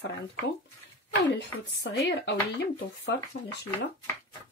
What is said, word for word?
عندكم، او للحوت الصغير او اللي متوفر، علاش لا.